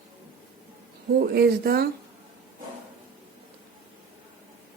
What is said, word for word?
Who is the